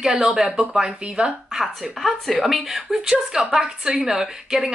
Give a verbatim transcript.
Get a little bit of book buying fever. I had to, I had to. I mean, we've just got back to, you know, getting